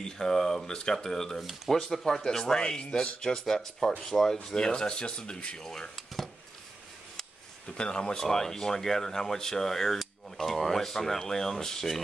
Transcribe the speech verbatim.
Um, it's got the, the what's the part that the slides? Rings. That's just that part slides there. Yes, that's just the dew shield there. Depending on how much oh, light you want to gather and how much uh, air you want to keep oh, away from that lens. I see. So